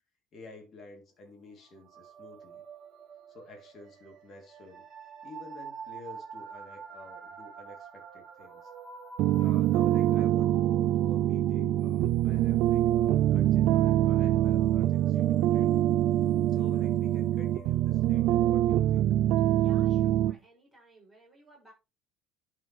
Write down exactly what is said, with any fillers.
A I blends animations smoothly, so actions look natural even when players do une- uh, do unexpected things. Uh, now, like I want to go to a meeting. Uh, I have like uh, urgent. I, I have an urgency to attend to. So, like we can continue this later. What do you think? Yeah, sure, anytime, whenever you are back.